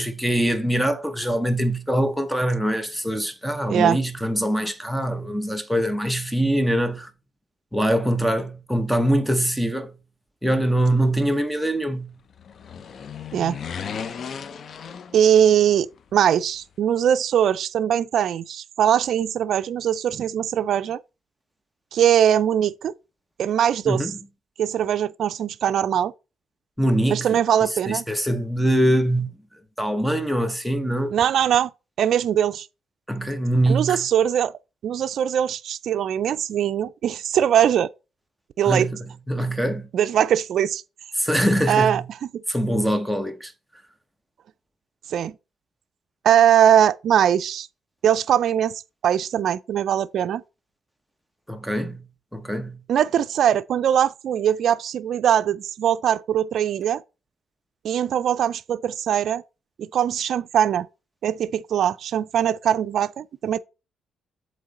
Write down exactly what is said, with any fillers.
fiquei admirado porque geralmente em Portugal é o contrário, não é? As pessoas, ah, o Yeah. marisco, vamos ao mais caro, vamos às coisas mais finas, não é? Lá é o contrário, como está muito acessível. E olha, não, não tinha mesmo ideia nenhuma. Yeah. E mais, nos Açores também tens, falaste em cerveja, nos Açores tens uma cerveja que é a Munique, é mais doce Uhum. que a cerveja que nós temos cá normal, mas Munique, também vale a isso, isso pena. deve ser de, da Alemanha ou assim, não? Não, não, não, é mesmo deles. Ok, Nos Munique. Açores, el- nos Açores eles destilam imenso vinho e cerveja e leite Ok. das vacas felizes. Ah, São bons alcoólicos. sim. Ah, mais, eles comem imenso peixe também, também vale a pena. Ok, ok. Na terceira, quando eu lá fui, havia a possibilidade de se voltar por outra ilha, e então voltámos pela terceira e come-se chanfana, é típico de lá, chanfana de carne de vaca, também